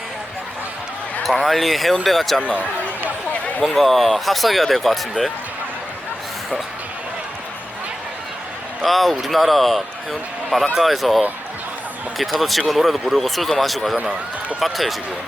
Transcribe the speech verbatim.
광안리 해운대 같지 않나? 뭔가 합사해야 될 것 같은데. 딱 우리나라 해운 바닷가에서 기타도 치고 노래도 부르고 술도 마시고 가잖아. 똑같아 지금.